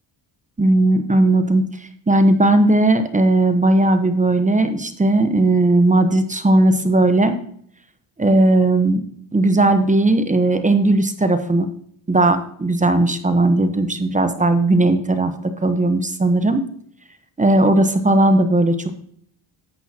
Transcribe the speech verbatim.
Hımm, anladım. Yani, ben de, eee, bayağı bir, böyle, işte, eee, Madrid sonrası, böyle, emm, güzel bir, eee, Endülüs tarafını da güzelmiş falan diye duymuştum. Biraz daha güney tarafta kalıyormuş sanırım. Eee, orası falan da, böyle, çok